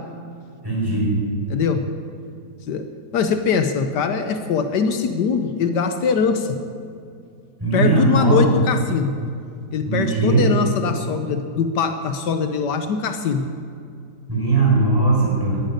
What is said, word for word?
Entendi. Entendeu? Não, você pensa, o cara é foda. Aí no segundo, ele gasta herança. Perde tudo uma noite no cassino. Ele perde toda a herança da sogra, do, da sogra dele, eu acho, no cassino. Minha nossa, bro.